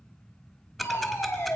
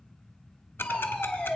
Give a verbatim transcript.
(no speech)